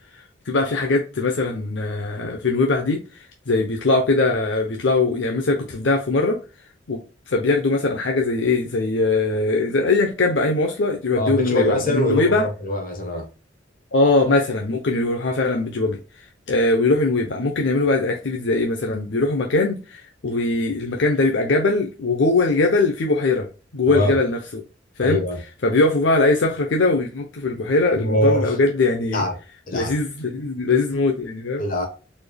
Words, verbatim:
في بقى في حاجات مثلا آه، في نويبع دي زي بيطلعوا كده، بيطلعوا يعني مثلا كنت في دهب في مره، و- فبياخدوا مثلا حاجه زي ايه، زي آه، زي ايا كان بقى اي مواصله اه يوديهم بيتش باجي، نويبع، مثلا ومن ويروحوا نويبع يروحوا الوقت مثلا. اه مثلا ممكن يروحوا فعلا بيتش باجي. آه ويروحوا نويبع، ممكن يعملوا بقى اكتيفيتي زي ايه، مثلا بيروحوا مكان والمكان ده بيبقى جبل، وجوه الجبل في بحيره جوه اه الجبل نفسه، فاهم؟ ايوه. فبيقفوا بقى على اي صخره كده وينطوا في البحيره، الموضوع بيبقى الله. بجد يعني الع- الع- لذيذ لذيذ لذيذ موت يعني، فاهم؟